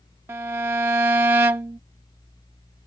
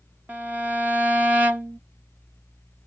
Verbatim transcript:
(no speech)